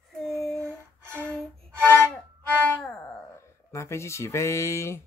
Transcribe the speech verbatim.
那飞机起飞。